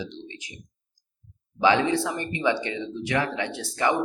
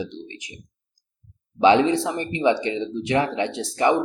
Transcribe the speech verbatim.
થતું હોય છે. બાલવીર સામયિકની વાત કરીએ તો ગુજરાત રાજ્ય સ્કાઉટ